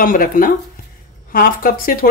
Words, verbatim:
कम रखना। Half cup से थोड़ा